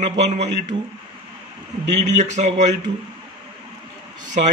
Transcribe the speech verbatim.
upon y two d dx of y two sine